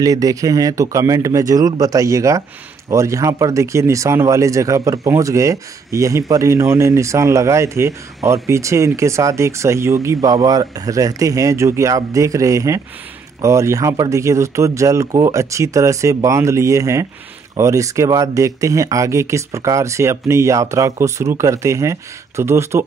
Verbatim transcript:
पहले देखे हैं तो कमेंट में ज़रूर बताइएगा। और यहाँ पर देखिए निशान वाले जगह पर पहुँच गए, यहीं पर इन्होंने निशान लगाए थे और पीछे इनके साथ एक सहयोगी बाबा रहते हैं जो कि आप देख रहे हैं। और यहाँ पर देखिए दोस्तों जल को अच्छी तरह से बांध लिए हैं और इसके बाद देखते हैं आगे किस प्रकार से अपनी यात्रा को शुरू करते हैं। तो दोस्तों